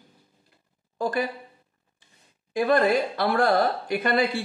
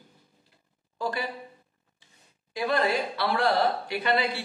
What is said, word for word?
ওকে, এবারে আমরা এখানে কি